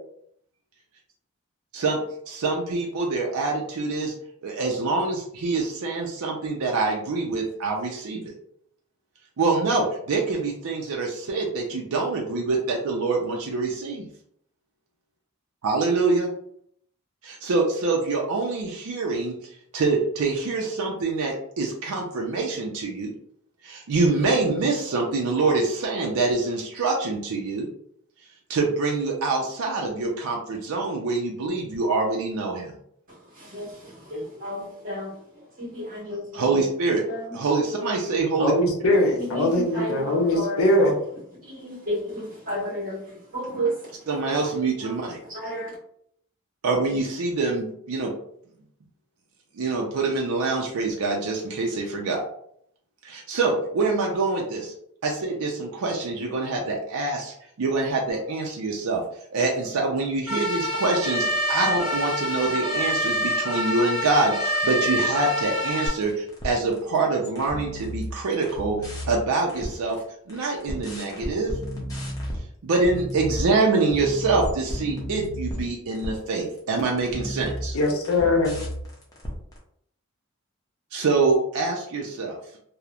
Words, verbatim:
Some some people, their attitude is, as long as he is saying something that I agree with, I'll receive it. Well, no, there can be things that are said that you don't agree with that the Lord wants you to receive. Hallelujah. So, so if you're only hearing to, to hear something that is confirmation to you, you may miss something the Lord is saying that is instruction to you to bring you outside of your comfort zone where you believe you already know him. Holy Spirit. Holy, somebody say Holy, Holy Spirit. Holy, Holy Spirit. Somebody else mute your mic. Or when you see them, you know, you know, put them in the lounge, praise God, just in case they forgot. So where am I going with this? I said there's some questions you're going to have to ask. You're going to have to answer yourself. And so when you hear these questions, I don't want to know the answers between you and God, but you have to answer as a part of learning to be critical about yourself, not in the negative, but in examining yourself to see if you be in the faith. Am I making sense? Yes, sir. So ask yourself,